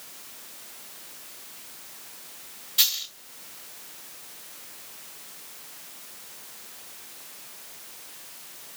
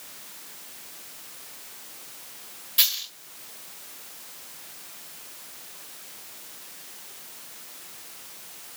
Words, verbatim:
(no speech)